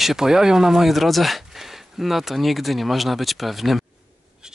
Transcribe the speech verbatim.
się pojawią na mojej drodze, no to nigdy nie można być pewnym.